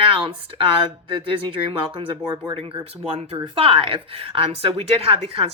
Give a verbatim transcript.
announced uh, the Disney Dream welcomes aboard boarding groups one through five. Um, so we did have the